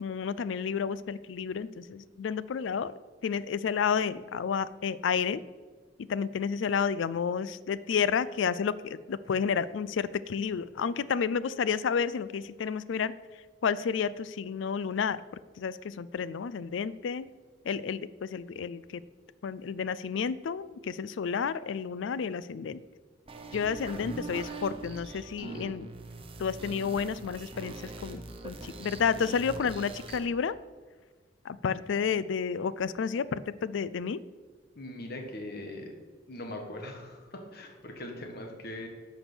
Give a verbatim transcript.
uno también libra busca el equilibrio, entonces viendo por un lado, tienes ese lado de agua, eh, aire, y también tienes ese lado, digamos, de tierra que hace lo que lo puede generar un cierto equilibrio. Aunque también me gustaría saber, sino que sí tenemos que mirar cuál sería tu signo lunar, porque tú sabes que son tres, ¿no? Ascendente, el, el, pues el, el, que, el de nacimiento, que es el solar, el lunar y el ascendente. Yo de ascendente soy Escorpio, no sé si en, tú has tenido buenas o malas experiencias con, con chicas, ¿verdad? ¿Tú has salido con alguna chica Libra? Aparte de, de o que has conocido, aparte pues, de, de mí. Mira que no me acuerdo, porque el tema es que